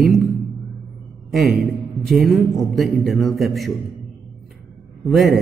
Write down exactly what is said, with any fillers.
and genu of the internal capsule, whereas